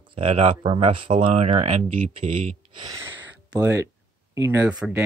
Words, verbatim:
that up, or methadone, or M D P. But, you know, for